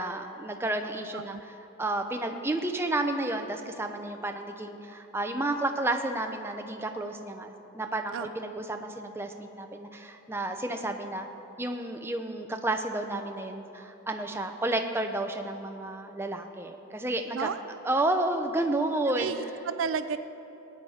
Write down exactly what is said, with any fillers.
Ah, nagkaroon ng issue ng, ah, pinag yung teacher namin na yun ta's kasama niya yung parang naging, ah, yung mga kaklase namin na naging ka-close niya nga na parang may Oo. pinag-uusapan silang classmate namin na na sinasabi na yung yung kaklase daw namin na yun ano siya, collector daw siya ng mga lalaki. Kasi nagka Ha? oo, gano'n. Nabihis pa talaga